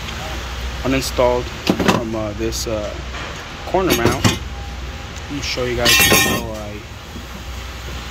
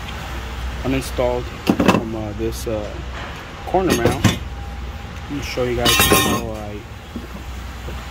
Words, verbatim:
uninstalled from uh, this uh, corner mount. I'm gonna show you guys how I